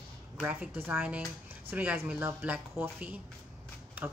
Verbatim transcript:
graphic designing. Some of you guys may love black coffee.